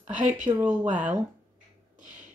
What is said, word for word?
I hope you're all well.